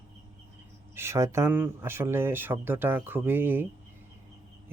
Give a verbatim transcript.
শয়তান আসলে শব্দটা খুবই